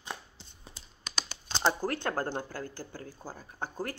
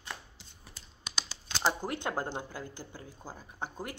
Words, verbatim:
Ako vi treba da napravite prvi korak, ako vi